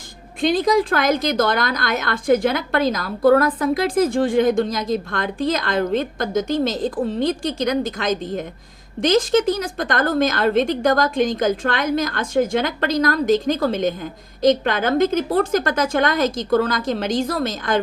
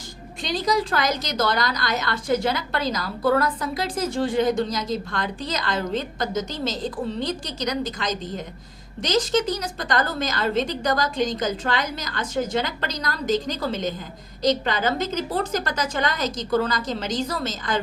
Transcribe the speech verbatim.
Clinical trial के दौरान आए आश्चर्यजनक परिणाम। कोरोना संकट से जूझ रहे दुनिया की भारतीय आयुर्वेद पद्धति में एक उम्मीद की किरण दिखाई दी है। देश के तीन अस्पतालों में आयुर्वेदिक दवा क्लिनिकल ट्रायल में आश्चर्यजनक परिणाम देखने को मिले हैं। एक प्रारंभिक रिपोर्ट से पता चला है कि कोरोना के मरीजों में